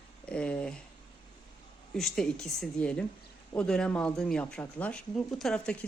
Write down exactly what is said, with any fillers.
e, üçte ikisi diyelim. O dönem aldığım yapraklar. Bu, bu taraftaki